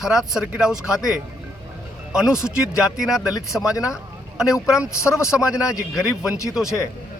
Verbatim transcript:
Tharad circuit house ખાતે અનુસૂચિત જાતિના દલિત સમાજના અને ઉપરાંત સર્વ સમાજના જે ગરીબ વંચિતો છે